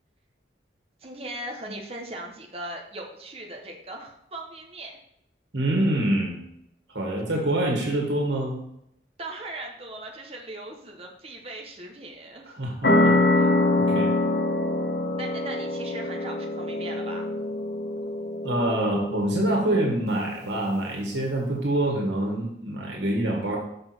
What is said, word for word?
今天和你分享几个有趣的这个方便面，嗯，好呀，在国外你吃的多吗？当然多了，这是留子的必备食品。OK，那那你其实很少吃方便面了吧？呃，我们现在会买吧，买一些，但不多，可能买个一两包儿。